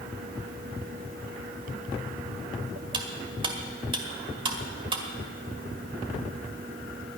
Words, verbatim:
(no speech)